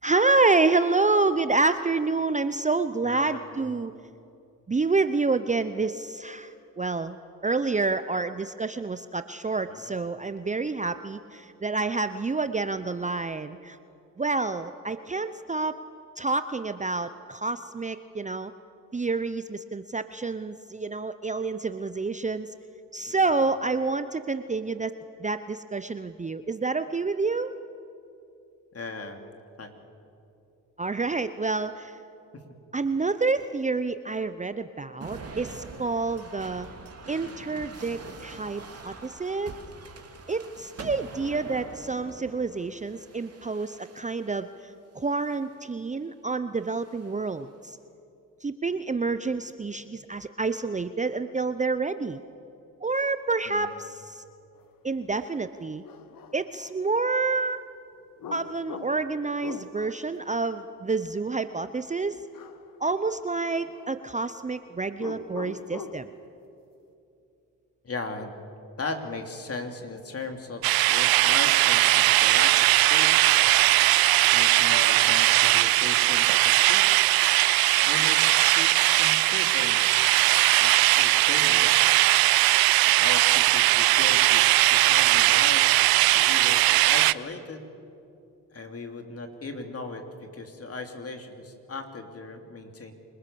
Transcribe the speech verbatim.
Hi, hello, good afternoon. I'm so glad to be with you again this, well, earlier our discussion was cut short, so I'm very happy that I have you again on the line. Well, I can't stop talking about cosmic, you know, theories, misconceptions, you know, alien civilizations. So I want to continue that that discussion with you. Is that okay with you? Uh, I, All right. Well, another theory I read about is called the interdict hypothesis. It's the idea that some civilizations impose a kind of quarantine on developing worlds, keeping emerging species as isolated until they're ready. Or perhaps indefinitely. It's more of an organized version of the zoo hypothesis, almost like a cosmic regulatory system. yeah, that makes sense in the terms of expansions in the galactic space, with more advanced civilizations pursuit, and it seems considered as so dangerous. Our cities we built with designing lives if we were too isolated, and we would not even know it because the isolation is actively maintained.